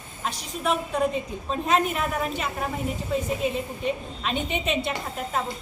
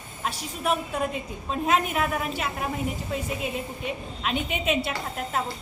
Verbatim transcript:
अशी सुद्धा उत्तरं देतील. पण ह्या निराधारांचे अकरा महिन्याचे पैसे गेले कुठे आणि ते त्यांच्या खात्यात ताबडतोब